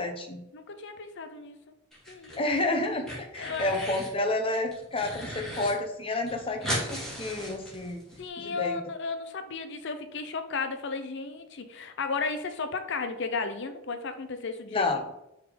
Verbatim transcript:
Nunca tinha pensado nisso. É, o ponto dela, ela é ficar, quando você corta assim, ela ainda sai com um pouquinho assim de Sim, eu, dentro. eu não sabia disso, eu fiquei chocada. Eu falei, gente, agora isso é só pra carne, porque galinha não pode acontecer isso direito. Não.